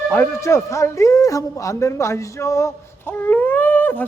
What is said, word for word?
아셨죠? 살리 하면 안 되는 거 아시죠? 살리